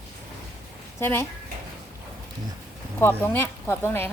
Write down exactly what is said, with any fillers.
ใช่ไหมขอบตรงเนี้ยขอบตรงไหนคะ